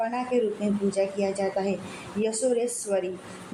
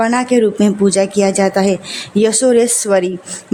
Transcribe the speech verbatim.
पना के रूप में पूजा किया जाता है। यशोरेश्वरी